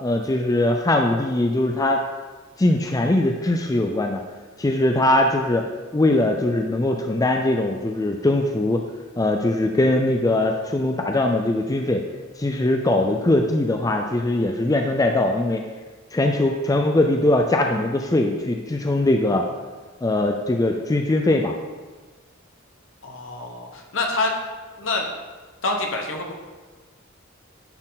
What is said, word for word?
呃，就是汉武帝就是他尽全力的支持有关的。其实他就是为了就是能够承担这种就是征服呃就是跟那个匈奴打仗的这个军费，其实搞得各地的话其实也是怨声载道，因为全球全国各地都要加很多的税去支撑这个呃这个军军费吧。哦，那他那当地百姓会